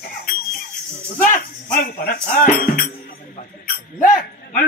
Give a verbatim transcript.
Ustaz, malam buta nak. Ah. Le.